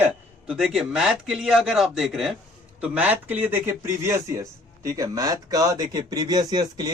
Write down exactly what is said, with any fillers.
तो देखिए मैथ के लिए अगर आप देख रहे हैं तो मैथ के लिए देखिए प्रीवियस ईयर्स, ठीक है, मैथ का देखिए प्रीवियस ईयर्स के लिए